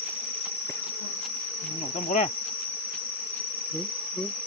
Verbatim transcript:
หนูต้มหมดเลย